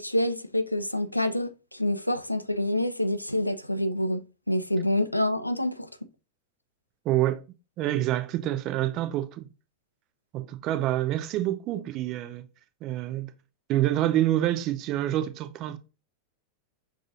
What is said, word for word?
C'est vrai que sans cadre qui nous force, entre guillemets, c'est difficile d'être rigoureux. Mais c'est bon, un, un temps pour tout. Oui, exact, tout à fait. Un temps pour tout. En tout cas, ben, merci beaucoup. Puis, euh, euh, tu me donneras des nouvelles si tu un jour tu reprends